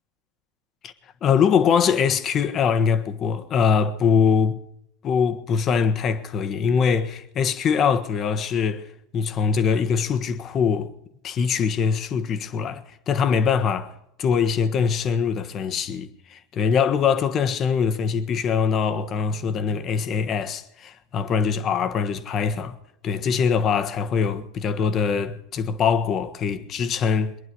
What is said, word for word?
呃，如果光是 S Q L 应该不过，呃，不不不算太可以，因为 S Q L 主要是你从这个一个数据库提取一些数据出来，但它没办法做一些更深入的分析。对，要如果要做更深入的分析，必须要用到我刚刚说的那个 S A S 啊，不然就是 R，不然就是 Python。对，这些的话才会有比较多的这个包裹可以支撑。